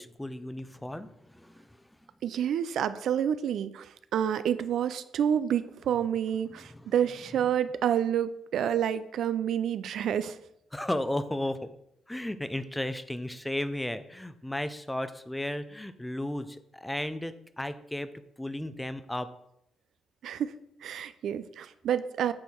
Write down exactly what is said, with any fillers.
school uniform? Yes, absolutely. Uh, it was too big for me. The shirt uh, looked uh, like a mini dress. Oh, interesting. Same here. My shorts were loose and I kept pulling them up. Yes, but uh,